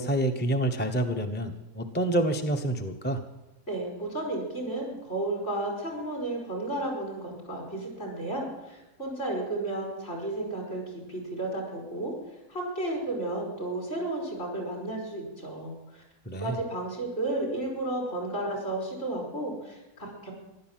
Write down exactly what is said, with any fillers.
사이의 균형을 잘 잡으려면 어떤 점을 신경 쓰면 좋을까? 네, 고전 읽기는 거울과 창문을 번갈아 보는 것과 비슷한데요. 혼자 읽으면 자기 생각을 깊이 들여다보고, 함께 읽으면 또 새로운 시각을 만날 수 있죠. 두 가지 그래. 방식을 일부러 번갈아서 시도하고, 각